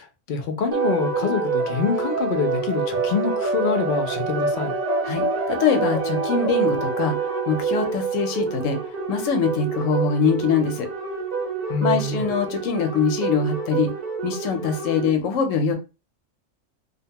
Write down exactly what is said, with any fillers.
で、他にも家族でゲーム感覚でできる貯金の工夫があれば教えてください。はい。例えば、貯金ビンゴとか目標達成シートでマスを埋めていく方法が人気なんです。うー毎週ん。の貯金額にシールを貼ったり、ミッション達成でご褒美をよ